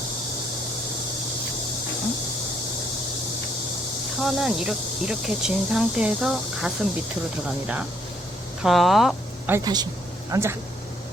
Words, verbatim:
혀는 이렇게, 이렇게 쥔 상태에서 가슴 밑으로 들어갑니다. 더, 아니 다시 앉아.